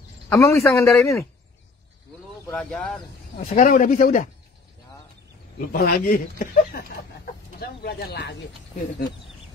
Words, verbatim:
Abang bisa ngendarain ini? Dulu belajar. Sekarang udah bisa udah? Ya. Lupa lagi. Masa mau belajar lagi?